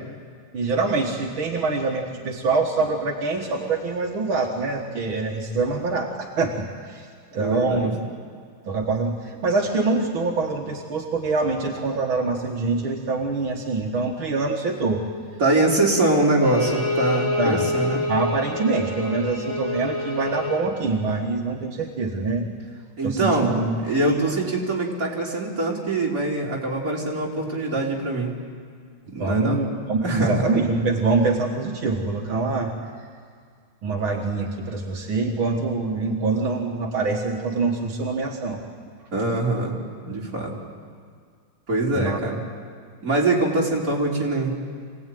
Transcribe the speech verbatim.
E geralmente, se tem remanejamento de pessoal, sobra para quem? Sobra para quem é mais novato, né? Porque a rescisão é mais barata. Então, tô com a corda... Mas acho que eu não estou com a corda no pescoço, porque realmente eles contrataram bastante gente, eles estavam assim, estão ampliando o setor. Tá em ascensão o negócio, tá, tá. Crescendo. Aparentemente, pelo menos assim, tô vendo que vai dar bom aqui, mas não tenho certeza, né? Tô então, sentindo... eu tô sentindo também que tá crescendo tanto que vai acabar aparecendo uma oportunidade para mim. Vamos, não, vamos, exatamente, vamos pensar positivo, vou colocar uma, uma vaguinha aqui para você enquanto, enquanto não aparece, enquanto não surge sua nomeação. Aham, uhum, de fato. Pois é, cara. Mas aí, como tá sendo tua rotina aí?